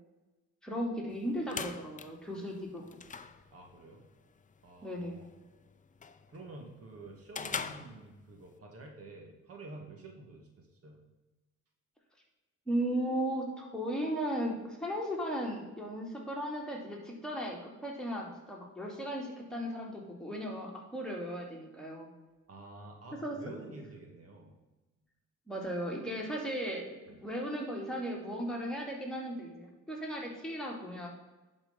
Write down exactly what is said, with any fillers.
들어오기 되게 힘들다 그러더라고요. 교수직으로. 아 그래요? 아, 네네. 그러면 그 시험 그거 과제 할 때 하루에 한 몇 시간 정도 연습했었어요? 오, 저희는 세네 시간은 연습을 하는데, 이제 직전에 급해지면 진짜 막 열 시간씩 했다는 사람도 보고, 왜냐면 악보를 외워야 되니까요. 아, 아 그래서, 스- 외우는 게 힘들겠네요. 맞아요. 이게 사실 외우는 거 이상의 무언가를 해야 되긴 하는데, 이제 학교 생활에 치이다 보면